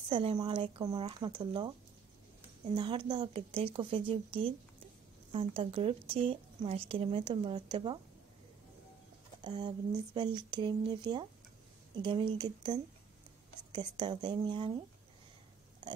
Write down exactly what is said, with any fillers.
السلام عليكم ورحمة الله. النهاردة جبتلكوا فيديو جديد عن تجربتي مع الكريمات المرطبة. آه بالنسبة للكريم نيفيا جميل جدا كاستخدام يعني.